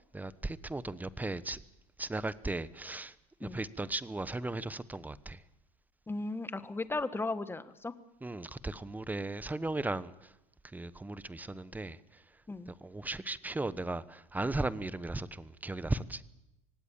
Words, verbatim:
내가 테이트 모덤 옆에 지, 지나갈 때 옆에 음. 있던 친구가 설명해 줬었던 것 같아. 음, 아, 거기 따로 들어가 보진 않았어? 음, 겉에 건물에 설명이랑 그 건물이 좀 있었는데, 음. 내가, 오, 셰익스피어 내가 아는 사람 이름이라서 좀 기억이 났었지.